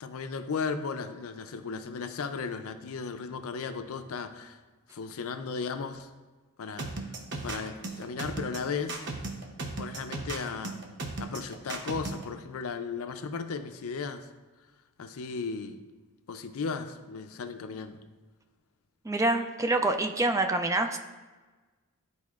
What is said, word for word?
Estás moviendo el cuerpo, la, la- la circulación de la sangre, los latidos del ritmo cardíaco, todo está funcionando, digamos, para, para caminar, pero a la vez pones la mente a, a proyectar cosas. Por ejemplo, la, la mayor parte de mis ideas así positivas me salen caminando. Mirá, qué loco. ¿Y qué onda? ¿Caminás?